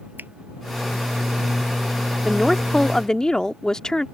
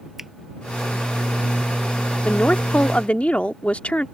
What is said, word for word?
The north pole of the needle was turned